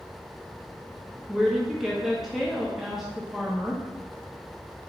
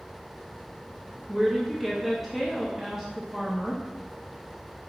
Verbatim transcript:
"Where did you get that tail?" asked the farmer.